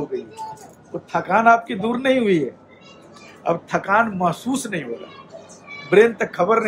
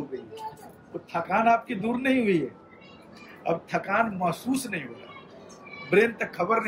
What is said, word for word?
हो गई है, तो थकान आपकी दूर नहीं हुई है, अब थकान महसूस नहीं हो रहा, ब्रेन तक खबर नहीं